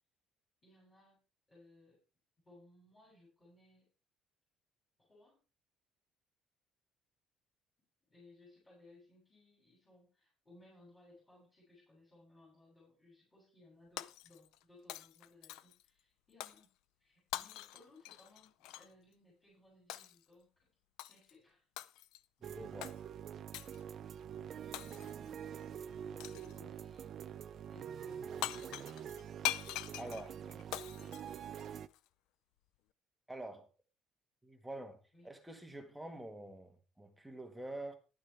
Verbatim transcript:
Il y en a, euh, bon, moi je connais trois, et je ne suis pas de Helsinki, ils sont au même endroit, les trois boutiques que je connais sont au même endroit, donc je suppose qu'il y en a d'autres dans d'autres endroits de la Chine. Il y en a. Mais Oulu, c'est vraiment euh, l'une des plus grandes villes, donc c'est c'est- Alors, alors, voyons. Oui. Est-ce que si je prends mon, mon pullover